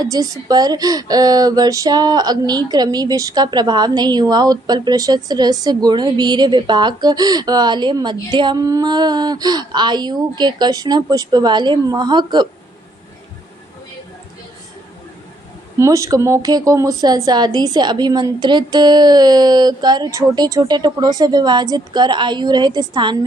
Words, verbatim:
जिस पर वर्षा अग्नि कृमि विष का प्रभाव नहीं हुआ। उत्पल प्रशस्त रस गुण वीर विपाक वाले मध्यम आयु के कृष्ण पुष्प वाले महक मुश्क मोखे को मुसादी से अभिमंत्रित कर छोटे छोटे टुकड़ों से विभाजित कर आयु रहित स्थान में